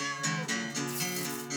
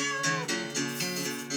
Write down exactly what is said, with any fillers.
(no speech)